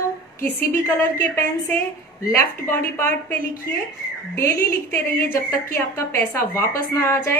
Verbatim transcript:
किसी भी कलर के पेन से लेफ्ट बॉडी पार्ट पे लिखिए, डेली लिखते रहिए जब तक कि आपका पैसा वापस ना आ जाए।